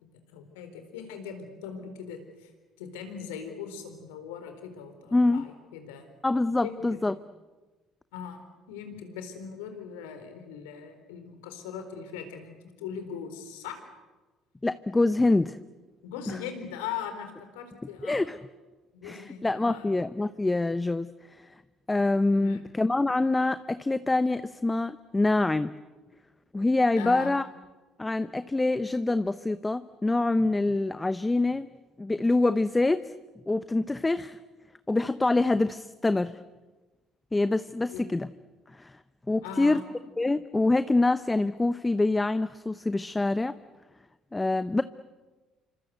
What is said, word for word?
أو حاجة، في حاجة بالتمر كده تتعمل زي قرصة مدوّرة كده إمم. وتقطّعي كده، آه بالضبط، يمكن بالضبط. آه، يمكن بس من غير ال المكسّرات اللي فيها، كان أنتِ بتقولي جوز صح؟ لأ، جوز هند. جوز هند آه، أنا افتكرت آه، جوز هند لأ ما آه، في ما في جوز. آمم، إمم، كمان عندنا أكلة تانية اسمها ناعم، وهي عبارة آه، عن أكلة جدًا بسيطة، نوع من العجينة بيقلوها بزيت وبتنتفخ وبيحطّوا عليها دبس تمر، هي بس بس كده. وكتير آه، سهلة وهيك الناس يعني بيكون في بياعين خصوصي بالشارع آآ ب